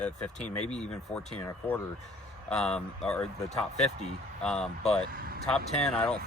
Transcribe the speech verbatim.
fifteen, maybe even fourteen and a quarter, um, or the top fifty. Um, but top ten, I don't